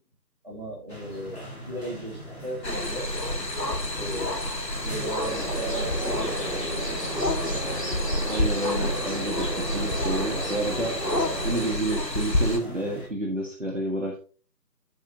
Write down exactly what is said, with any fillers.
Ama e, böyle hayat yolunda e, aynen aynen. Bence de kesinlikle öyle. Bu arada bunu da bir konuşalım ve bir günde sigarayı bırak.